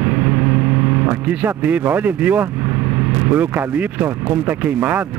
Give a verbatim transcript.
Aqui já teve, olha ali, ó. O eucalipto, ó, como tá queimado.